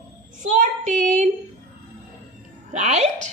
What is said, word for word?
fourteen. Right?